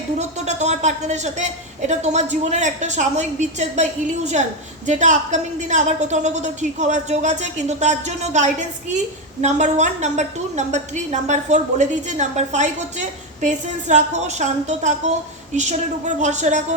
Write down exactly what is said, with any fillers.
দূরত্বটা তোমার পার্টনারের সাথে, এটা তোমার জীবনের একটা সাময়িক বিচ্ছেদ বা ইলিউশন, যেটা আপকামিং দিনে আবার কোথাও না কোথাও ঠিক হওয়ার যোগ আছে। কিন্তু তার জন্য গাইডেন্স কি, number one, number two, number three, number four বলে দিয়েছে। নাম্বার ফাইভ হচ্ছে পেশেন্স রাখো, শান্ত থাকো, ঈশ্বরের উপর ভরসা রাখো।